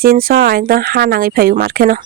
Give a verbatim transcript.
tinso ekdom ha nang ipayo marke no.